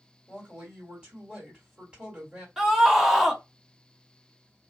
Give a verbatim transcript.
Luckily, you were too late for Toda Van- Oh!